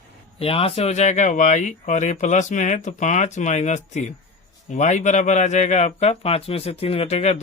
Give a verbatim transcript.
यहाँ से हो जाएगा y और ये प्लस में है तो पाँच माइनस तीन, y बराबर आ जाएगा आपका पाँच में से तीन घटेगा